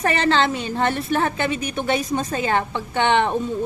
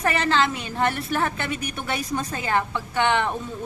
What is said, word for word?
Saya namin, halos lahat kami dito guys masaya pagka umuwi.